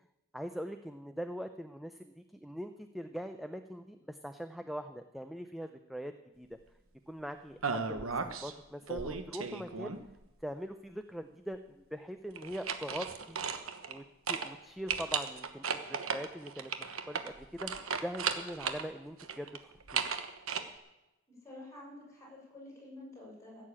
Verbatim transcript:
عايز أقول لِك إن ده الوقت المناسب ليكِ إن أنتِ ترجعي الأماكن دي، بس عشان حاجة واحدة، تعملي فيها ذكريات جديدة، يكون معاكِ حد Uh, من rocks صاحباتِك مثلًا fully وتروحوا take مكان one. تعملوا فيه ذكرى جديدة، بحيث إن هي تغطي وت وتشيل طبعًا يمكن الذكريات اللي كانت محطوطة لِك قبل كده، ده هيكون العلامة إن أنتِ بجد اتخطيتِ. بصراحة عندك حق في كل كلمة أنت قُلتها.